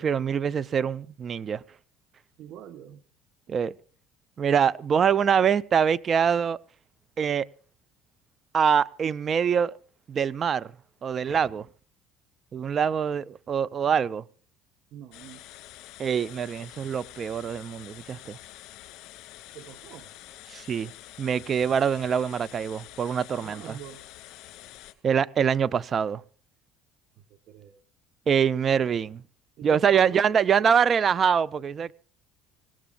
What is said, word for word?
prefiero mil veces ser un ninja. Igual yo. Eh, mira, ¿vos alguna vez te habéis quedado eh, a, en medio del mar o del lago? ¿De un lago de- o, o algo? No, no. Ey, Mervin, eso es lo peor del mundo, ¿escuchaste? ¿Qué pasó? Sí, me quedé varado en el lago de Maracaibo por una tormenta. ¿Cuándo? El, a- el año pasado. No te creo. Ey, Mervin. ¿Y Yo, o qué sea, yo, yo, pasó? anda- yo andaba relajado porque yo sé-